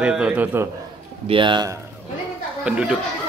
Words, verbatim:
Itu tuh tuh dia penduduk